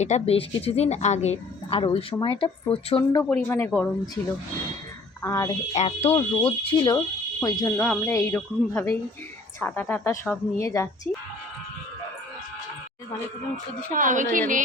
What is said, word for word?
এটা বেশ কিছুদিন আগে, আর ওই সময়টা প্রচণ্ড পরিমাণে গরম ছিল আর এত রোদ ছিল, ওই জন্য আমরা এইরকমভাবেই ছাতা টাতা সব নিয়ে যাচ্ছি।